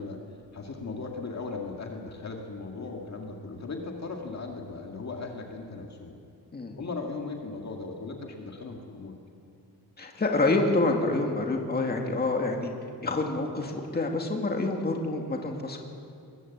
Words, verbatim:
حسيت الموضوع كبير أوي لمّا الأهل اتدخّلت في الموضوع والكلام ده كلّه. طَب أنت الطرف اللي عندك بقى اللي هو أهلك أنت نَفْسهم، إمم. هم رأيهم إيه في الموضوع دوّة والّا أنت مش مدخّلهم في أمورك؟ لأ رأيهم طبعًا، رأيهم رأيهم آه، يعني آه، يعني ياخدوا موقِف وبتاع، بس هم رأيهم برضه ما تنفصل.